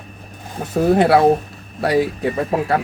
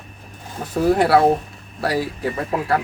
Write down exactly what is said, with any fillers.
มาซื้อให้เราได้เก็บไว้ป้องกัน